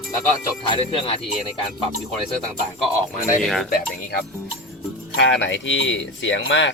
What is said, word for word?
แล้วก็จบท้ายด้วยเครื่อง อาร์ ที เอ ในการปรับอีโควอไลเซอร์ต่างๆก็ออกมาได้ในรูปแบบอย่างนี้ครับค่าไหนที่เสียงมาก